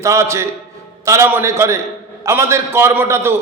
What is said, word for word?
তা আছে, তারা মনে করে আমাদের কর্মটা তো